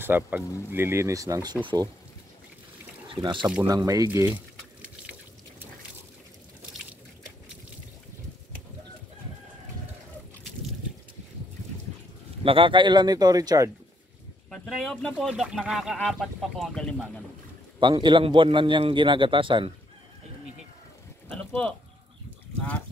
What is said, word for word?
Sa paglilinis ng suso, sinasabon ng maigi. Nakakailan nito, Richard? Pa-dry off na po, Doc. Nakakaapat pa po ang galimangan. Pang ilang buwan na niyang ginagatasan? Ay, ano po?